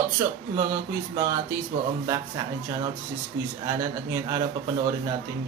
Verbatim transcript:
What's up mga quiz, mga taste? Welcome back sa aking channel. This is Quiz Anan. At ngayon araw papanoorin natin